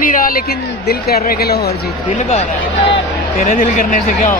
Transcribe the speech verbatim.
नहीं रहा, लेकिन दिल कर रहा है कि लाहौर जीत। दिल कर रहा है, तेरे दिल करने से क्या हो।